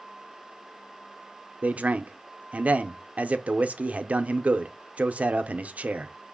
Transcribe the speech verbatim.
They drank, and then, as if the whiskey had done him good, Joe sat up in his chair.